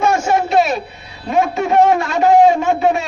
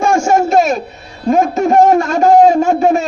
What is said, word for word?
মুক্তিপণ আদায়ের মাধ্যমে